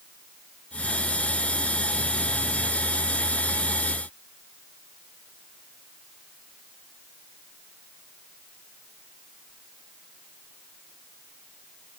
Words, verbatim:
(no speech)